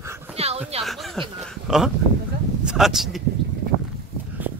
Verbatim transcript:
그냥 언니 안 보는 게 나아. 어? 사진이.